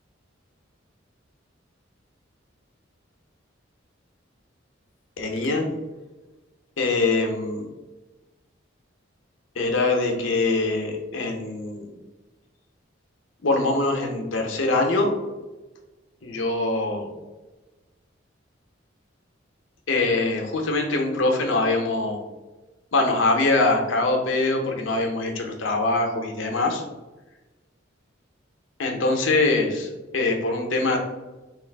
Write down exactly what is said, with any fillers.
Querían, em, era de que en, bueno, más o menos en tercer año, yo, eh, justamente un profe nos habíamos, bueno, nos había cagado pedo porque no habíamos hecho los trabajos y demás. Entonces, eh, por un tema